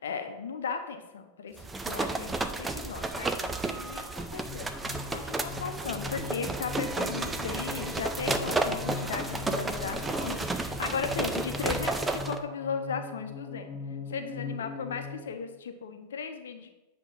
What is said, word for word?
É, não dá atenção para isso. Porque cada vez agora você tem que ter visualizações do Zen. Se desanimar, por mais que seja tipo em três vídeos